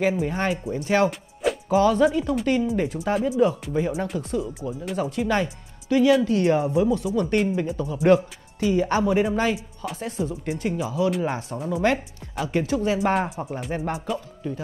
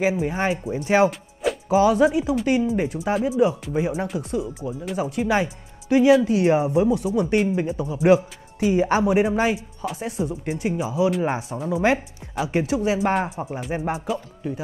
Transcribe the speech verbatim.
Gen mười hai của Intel. Có rất ít thông tin để chúng ta biết được về hiệu năng thực sự của những cái dòng chip này. Tuy nhiên thì với một số nguồn tin mình đã tổng hợp được thì a em đê năm nay họ sẽ sử dụng tiến trình nhỏ hơn là sáu nano mét, kiến trúc Gen ba hoặc là Gen ba cộng tùy theo